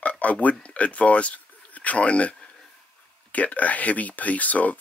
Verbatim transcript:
I would advise trying to get a heavy piece of